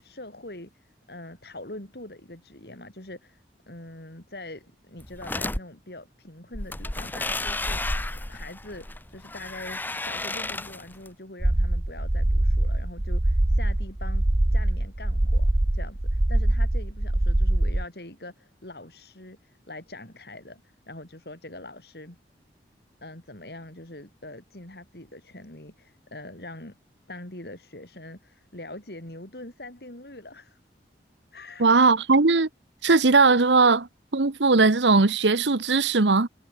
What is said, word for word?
社会嗯、呃、讨论度的一个职业嘛，就是嗯在你知道在那种比较贫困的地方，大家都是孩子，就是大概小学六年级完之后就会让他们不要再读书了，然后就下地帮家里面干活这样子。但是他这一部小说就是围绕这一个老师来展开的，然后就说这个老师嗯怎么样就是呃尽他自己的全力呃让当地的学生了解牛顿三定律了。哇哦，还是涉及到了这么丰富的这种学术知识吗？